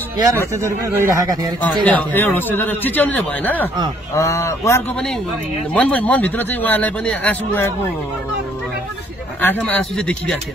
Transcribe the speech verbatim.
air होस्टेजहरु पनि गइरहेका थिए एयर होस्टेजहरु चिच्याउनु चाहिँ भएन उहाँहरुको पनि मन मन भित्र चाहिँ उहाँलाई पनि आँसु उहाँको आँखामा आँसु चाहिँ देखिरहेको थियो